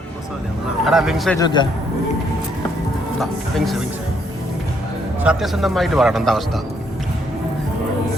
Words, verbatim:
എടാ വിങ്സ് ചോദിച്ചാ wings wings സത്യസന്ധമായിട്ട് പറയണം എന്താ അവസ്ഥ?